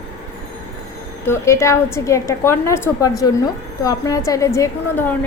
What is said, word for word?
তো এটা হচ্ছে কি একটা কর্নার সোফার জন্য। তো আপনারা চাইলে যে কোনো ধরনের